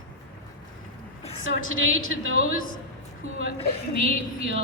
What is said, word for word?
So today, to those who may feel